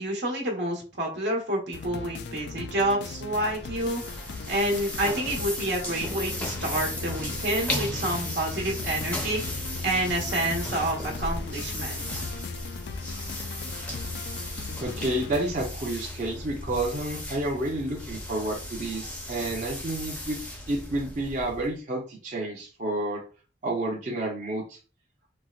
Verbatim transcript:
usually the most popular for people with busy jobs like you. And I think it would be a great way to start the weekend with some positive energy and a sense of accomplishment. Okay, that is a curious case because um, I am really looking forward to this, and I think it will, it will be a very healthy change for our general mood.